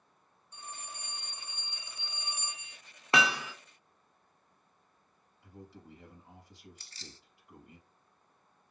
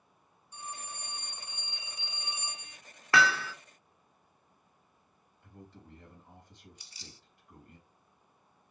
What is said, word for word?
I vote that we have an officer of state to go in.